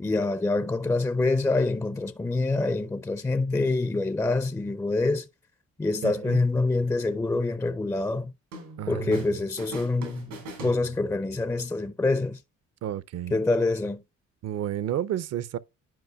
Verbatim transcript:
Y allá encontrás cerveza y encontrás comida y encontrás gente y bailás y jodes y estás pues en un ambiente seguro, bien regulado, Ah, porque pues eso son cosas que organizan estas empresas. ok. ¿Qué tal eso? Bueno, pues está.